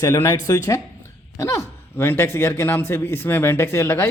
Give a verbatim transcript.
सेलेनाइट्स switch है है ना, वेंटेक्स गियर के नाम से भी इसमें वेंटेक्स गियर लगाई